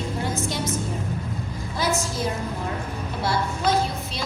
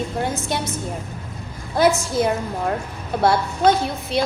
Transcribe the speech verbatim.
different scams here. Let's hear more about what you feel